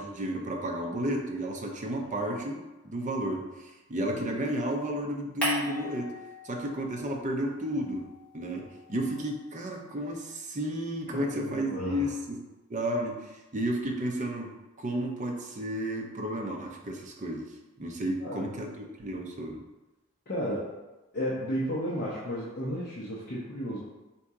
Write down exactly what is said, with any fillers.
dinheiro para pagar o boleto e ela só tinha uma parte do valor. E ela queria ganhar o valor do, do, do boleto. Só que o que aconteceu, ela perdeu tudo, né? E eu fiquei, cara, como assim? Como é que você faz isso? Sabe? E aí eu fiquei pensando, como pode ser problemático essas coisas? Não sei como que é a tua opinião sobre. Cara, é bem problemático, mas antes eu fiquei curioso.